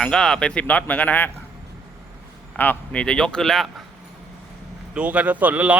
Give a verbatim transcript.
หลังก็เป็นสิบน็อตเหมือนกันนะฮะเอานี่จะยกขึ้นแล้วดูกันสดๆร้อน